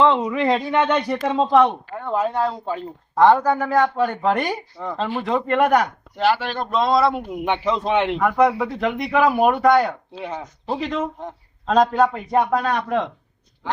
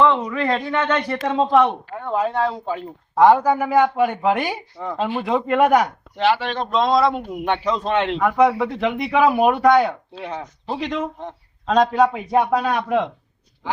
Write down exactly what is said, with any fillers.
ઉરું હેડી ના જાય ખેતરમાં પાઉં અરે વાળી ના હું પાડ્યું હાલ તાન તમે આ ભરી અને હું જોઉં પેલા તાન આ તો એક ડોમ વાળા હું નાખ્યો સોનારી હાલ પર બધું જલ્દી કરો મોડું થાય હા શું કીધું અને પેલા પૈસા આપવાના આપડે